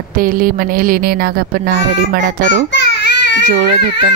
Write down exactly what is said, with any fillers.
ಮತ್ತೆ ಇಲ್ಲಿ ಮನೆಯಲ್ಲಿ ಏನೇನು ಆಗಪ್ಪನ ರೆಡಿ ಮಾಡತ್ತಾರು. ಜೋಳದ ಹಿಟ್ಟನ್ನು